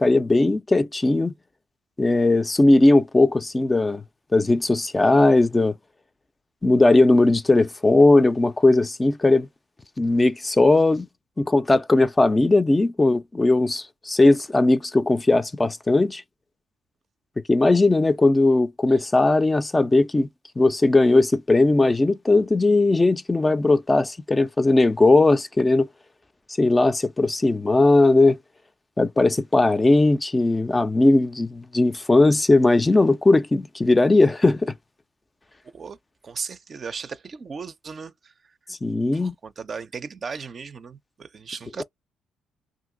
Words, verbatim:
ficaria bem quietinho, é, sumiria um pouco assim da, das redes sociais, da, mudaria o número de telefone, alguma coisa assim, ficaria meio que só em contato com a minha família ali, com, com uns seis amigos que eu confiasse bastante, porque imagina, né, quando começarem a saber que, que você ganhou esse prêmio, imagina o tanto de gente que não vai brotar assim, querendo fazer negócio, querendo, sei lá, se aproximar, né, vai parecer parente, amigo de, de infância, imagina a loucura que, que viraria. Pô, com certeza, eu acho até perigoso, né? Sim, Por conta da integridade mesmo, né? A gente nunca